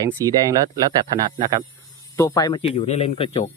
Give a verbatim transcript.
งสีแดงแล้วแล้วแต่ถนัดนะครับตัวไฟมันจะอยู่ในเลนส์กระจก